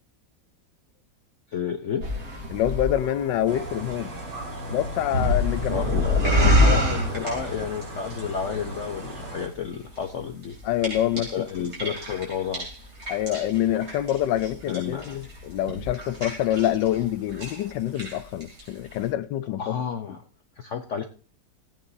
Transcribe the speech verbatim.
إيه إيه؟ اللي هو سبايدر مان واي فروم هوم، اللي هو بتاع اللي اه الجراحين. العوائل، يعني تعدد العوائل بقى والحاجات اللي حصلت دي. ايوه اللي هو المركب. التلات التلات بتوع ظهر. ايوه من الافلام برضه اللي عجبتني لما الافنجرز، لو مش عارف اتفرجت عليه ولا لا، اللي هو اند جيم. اند جيم كان نازل متاخر، مش كان نازل ألفين وتمنتاشر. اه اتفرجت عليه.